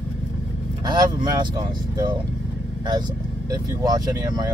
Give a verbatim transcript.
I have a mask on still, as if you watch any of my